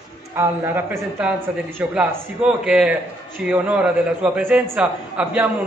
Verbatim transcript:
alla rappresentanza del liceo classico che ci onora della sua presenza. Abbiamo